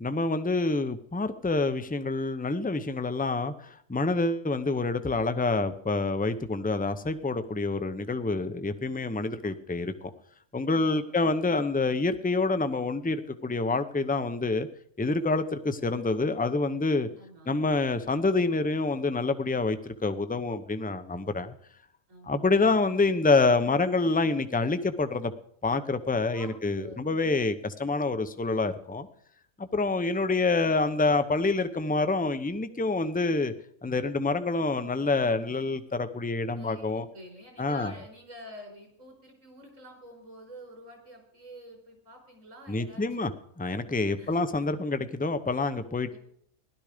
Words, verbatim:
நம்ம வந்து பார்த்த விஷயங்கள், நல்ல விஷயங்கள் எல்லாம் மனத வந்து ஒரு இடத்துல அழகா ப வைத்துக்கொண்டு, அத அசை போடக்கூடிய ஒரு நிகழ்வு எப்பயுமே மனிதர்கள்கிட்ட இருக்கும். உங்கள்ட்ட வந்து அந்த இயற்கையோட நம்ம ஒன்றி இருக்கக்கூடிய வாழ்க்கை தான் வந்து எதிர்காலத்திற்கு சிறந்தது. அது வந்து நம்ம சந்ததியினரையும் வந்து நல்லபடியா வைத்திருக்க உதவும் அப்படின்னு நான் நம்புறேன். அப்படிதான் வந்து இந்த மரங்கள்லாம் இன்னைக்கு அழிக்கப்படுறத பார்க்குறப்ப, எனக்கு ரொம்பவே கஷ்டமான ஒரு சூழலா இருக்கும். அப்புறம் என்னுடைய அந்த பள்ளியில இருக்க மரம் இன்னிக்கும் வந்து அந்த இரண்டு மரங்களும் நல்ல நிழல் தரக்கூடிய இடமாகவும் புரியுது, புரியுது. ஆ நீங்க நீங்க இப்போ திருப்பி ஊருக்கெல்லாம் போம்போது, ஒரு வாட்டி அப்படியே போய் பார்ப்பீங்களா? நிச்சயமா. ஏதாச்சும்? அ எனக்கு எப்பலாம் சந்தர்ப்பம் கிடைக்குதோ, அப்பலாம் அங்க போயிட்டு